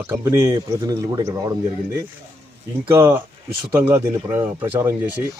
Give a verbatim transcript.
Company ప్రతినిధులు కూడా ఇక్కడ రావడం జరిగింది. ఇంకా విస్తృతంగా దీన్ని ప్ర ప్రచారం చేసి